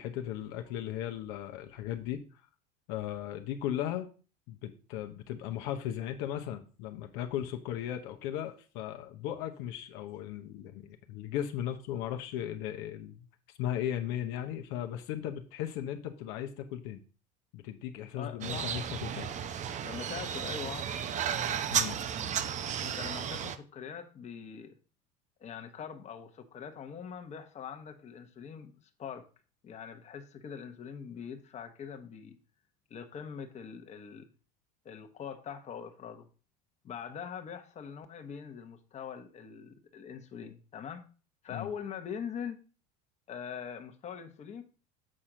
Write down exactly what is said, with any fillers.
حتة الأكل اللي هي ال- الحاجات دي، آه، دي كلها بت بتبقى محفز. يعني انت مثلا لما تاكل سكريات او كده، فبقك مش او ال- يعني الجسم نفسه ما اعرفش ال- ال- اسمها ايه علميا يعني، فبس انت بتحس ان انت بتبقى عايز تاكل تاني، بتديك احساس اه بان انت صح. عايز تاكل تاني. لما تاكل ايوه، امم انت لما بتاكل سكريات بي يعني كرب او سكريات عموما، بيحصل عندك الانسولين سبارك، يعني بتحس كده الانسولين بيدفع كده بي لقمة ال... ال... القوة بتاعته او افرازه. بعدها بيحصل ان هو إيه؟ بينزل مستوى ال... ال... الانسولين، تمام. امم فاول ما بينزل آه، مستوى الانسولين،